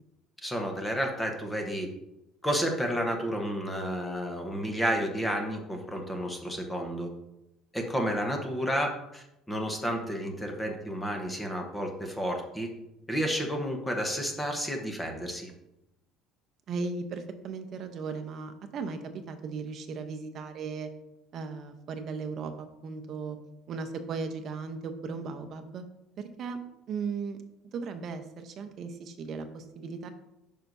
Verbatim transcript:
Sono delle realtà e tu vedi cos'è per la natura un un migliaio di anni in confronto al nostro secondo, e come la natura, nonostante gli interventi umani siano a volte forti, riesce comunque ad assestarsi e a difendersi. Hai perfettamente ragione, ma a te è mai capitato di riuscire a visitare, ehm, fuori dall'Europa appunto, una sequoia gigante oppure un baobab? Perché, mhmm, dovrebbe esserci anche in Sicilia la possibilità